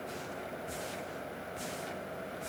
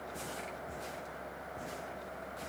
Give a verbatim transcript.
(no speech)